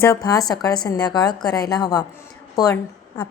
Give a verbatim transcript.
जप हा सकाळ संध्याकाळ करायला हवा. पण